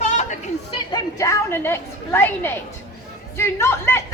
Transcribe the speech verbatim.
Father can sit them down and explain it. Do not let